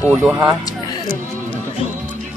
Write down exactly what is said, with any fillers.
Ulo ha.